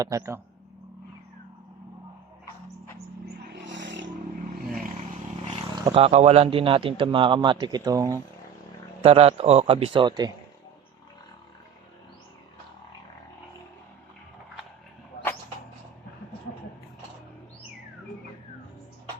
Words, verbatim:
na to. Pakakawalan din natin itong mga kamatik, itong tarat o kabisote.